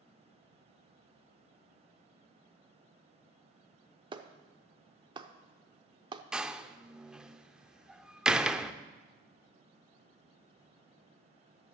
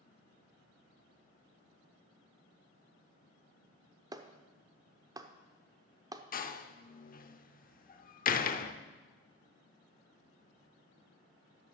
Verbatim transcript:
(no speech)